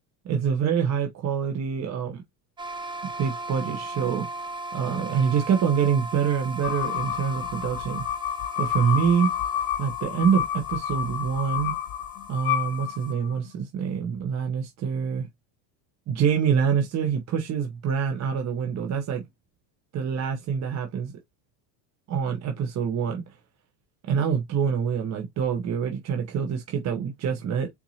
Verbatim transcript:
It's a very high quality, um, big budget show, uh, and it just kept on getting better and better in terms of production. But for me, like the end of episode one, um, what's his name? What's his name? Lannister. Jaime Lannister. He pushes Bran out of the window. That's like the last thing that happens on episode one. And I was blown away. I'm like, dog, you're already trying to kill this kid that we just met?